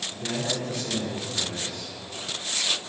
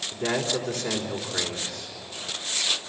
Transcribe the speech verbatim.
Dance of the Sandhill Cranes.